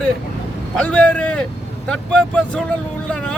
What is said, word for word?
பல்வேறு தட்பவெப்ப சூழல் உள்ள